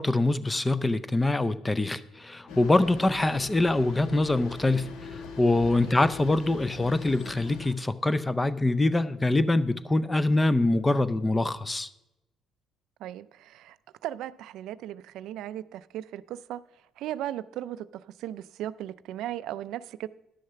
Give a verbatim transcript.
الرموز بالسياق الاجتماعي أو التاريخي، وبرضه طرح أسئلة أو وجهات نظر مختلفة، وأنتِ عارفة برضه الحوارات اللي بتخلّيكِ تفكّري في أبعاد جديدة غالبًا بتكون أغنى من مجرد الملخص. طيب، أكتر بقى التحليلات اللي بتخلّيني أعيد التفكير في القصة هي بقى اللي بتربط التفاصيل بالسياق الاجتماعي أو النفسي كده.